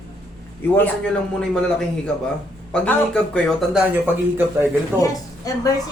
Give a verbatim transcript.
Iwasan yeah. nyo lang muna yung malalaking hikap, ha? Pag hihikap kayo, tandaan nyo, pag hihikap tayo, ganito. Yes, ever